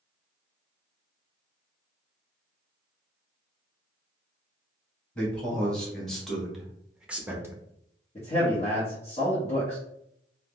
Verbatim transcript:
They paused and stood, expectant. It's heavy, lads. Solid books.